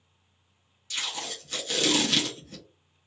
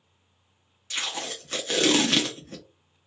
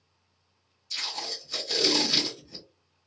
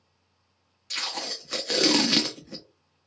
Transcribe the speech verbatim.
(no speech)